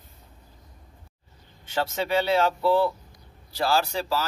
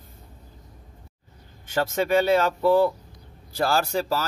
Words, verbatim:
सबसे पहले आपको चार से पाँच